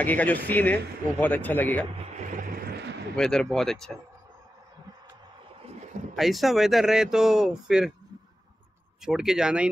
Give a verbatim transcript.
आगे का जो सीन है वो बहुत अच्छा लगेगा। वेदर बहुत अच्छा है, ऐसा वेदर रहे तो फिर छोड़ के जाना ही